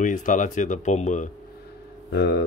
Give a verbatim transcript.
instalație de pom uh,